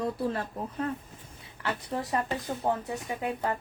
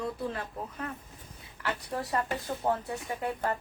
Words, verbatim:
নতুন আপু, হ্যাঁ আটশো সাতাশশো পঞ্চাশ টাকায় পাচ্ছি।